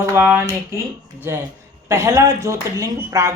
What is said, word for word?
भगवान की जय। पहला ज्योतिर्लिंग